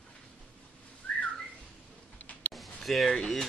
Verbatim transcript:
There is